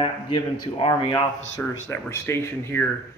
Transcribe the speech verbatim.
given to Army officers that were stationed here